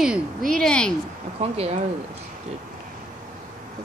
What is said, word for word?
Reading. I can't get out of this, dude.